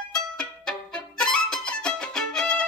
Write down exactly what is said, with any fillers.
(no speech)